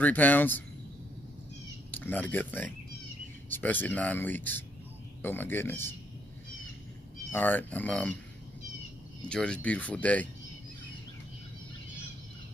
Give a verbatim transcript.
Three pounds, not a good thing, especially nine weeks. Oh my goodness. All right, I'm um enjoy this beautiful day.